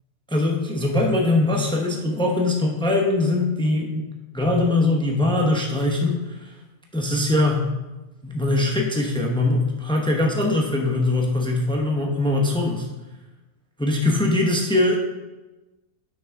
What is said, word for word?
Also, sobald man im Wasser ist und auch wenn es nur Algen sind, die gerade mal so die Wade streichen, das ist ja man erschreckt sich ja. Man hat ja ganz andere Filme, wenn sowas passiert, vor allem im im Amazonas, wo dich gefühlt jedes Tier